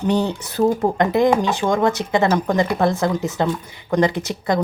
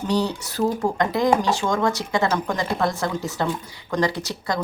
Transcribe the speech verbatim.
మీ సూపు అంటే మీ షోర్వా చిక్కదనం, కొందరికి పల్సగా ఉంటే ఇష్టం, కొందరికి చిక్కగా